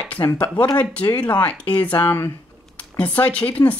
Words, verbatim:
them. But what I do like is, um, they're so cheap in the